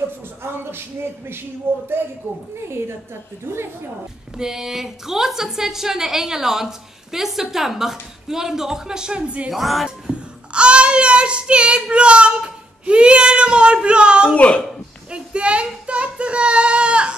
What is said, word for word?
Wat voor anders niet misschien worden tegenkomen? Nee, dat, dat bedoel ik ja. Nee, trotz der Zeit schon in Engeland. Bis September würden wir auch mal schön sehen. Ja. Alles steht blank. Helemaal blank. Ruhe. Ik denk dat er... Uh